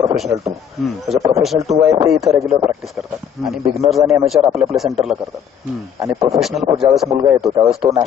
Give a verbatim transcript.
professional to म्हणजे professional to आहेत ते इथं रेग्युलर प्रॅक्टिस करतात आणि बिगनर्स आणि अमेचर आपल्या आपल्या सेंटरला करतात आणि प्रोफेशनल ज्यावेळेस मुलगा येतो त्यावेळेस तो